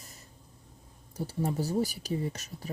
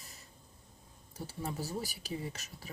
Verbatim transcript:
Тут вона без вусиків, якщо треба.